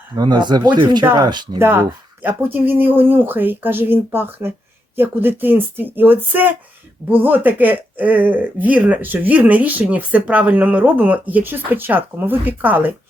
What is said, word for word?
Ну, на завжди потім, вчорашній да, був. Да, а потім він його нюхає і каже, він пахне, як у дитинстві. І оце було таке е, вірне, що вірне рішення, все правильно ми робимо. І якщо спочатку ми випікали